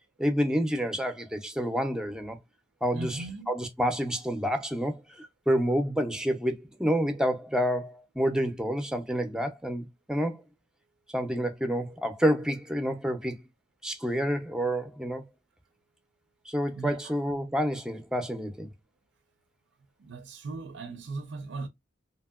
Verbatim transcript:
Even engineers, architects still wonder, you know, how does Mhm. how does massive stone blocks, you know, were moved and shipped with, you know, without uh, modern tools, something like that, and you know, something like you know, a perfect, you know, perfect square, or you know, so it's quite Yeah, so fascinating. Fascinating. that's true, and it's also fascinating.